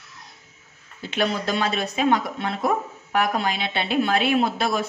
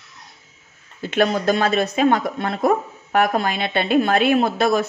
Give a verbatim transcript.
ఇట్లా ముద్ద మాదిరి వస్తే మాకు మనకు పాకం అయినట్టండి. మరీ ముద్దగా